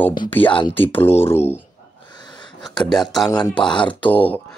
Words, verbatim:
rompi anti peluru. Kedatangan Pak Harto